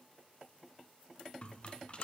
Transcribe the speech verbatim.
(no speech)